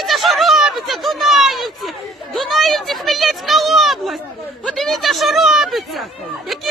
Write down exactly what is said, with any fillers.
Що робиться, Дунаївці? Дунаївці, Хмельницька область. Подивіться, що робиться. Які